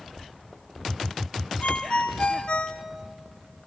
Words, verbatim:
(no speech)